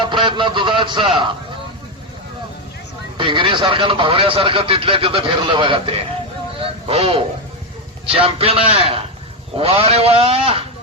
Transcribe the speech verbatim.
प्रयत्न दुधाचा पिंगरीसारखं आणि भावऱ्यासारखं तिथल्या तिथं फिरलं बघा ते. हो चॅम्पियन आहे. वा रे वा.